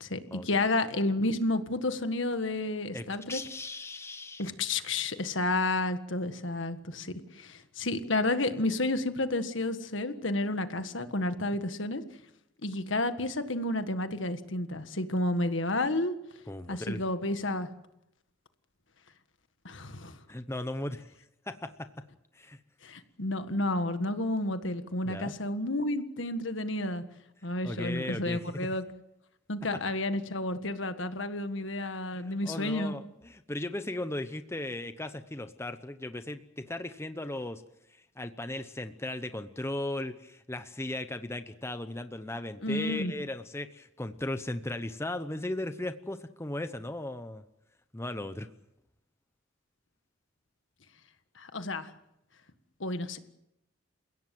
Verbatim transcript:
Sí, y que haga el mismo puto sonido de Star Trek. Exacto, exacto, sí. Sí, la verdad que mi sueño siempre ha sido ser tener una casa con hartas habitaciones y que cada pieza tenga una temática distinta, así como medieval, como así motel. como pieza... No, no motel. No, no, amor, no como un motel, como una Ya. casa muy entretenida. Ay, Ok, yo nunca se ok. había ocurrido, nunca habían echado por tierra tan rápido mi idea de mi Oh, sueño. no. Pero yo pensé que cuando dijiste casa estilo Star Trek, yo pensé, te estás refiriendo a los, al panel central de control, la silla del capitán que estaba dominando la nave entera, Mm, no sé, control centralizado. Pensé que te referías a cosas como esa, no, no a lo otro. o sea, uy, no sé.